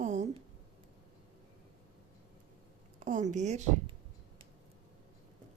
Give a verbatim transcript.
on, on bir,